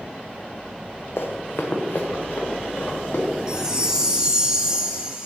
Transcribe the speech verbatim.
(no speech)